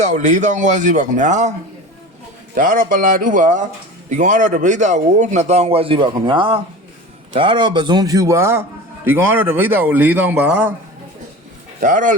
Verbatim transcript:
တော့လေးသောင်းခွဲစီပါခင်ဗျာဒါကတော့ပလာတူပါဒီကောင်ကတော့တပိဿကိုနှစ်သောင်းခွဲစီပါခင်ဗျာဒါကတော့ပစုံဖြူပါဒီကောင်ကတော့တပိဿကိုလေးသောင်းပါဒါကတော့